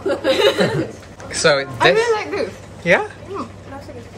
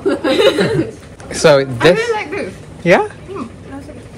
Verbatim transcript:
So this. I really like this. Yeah.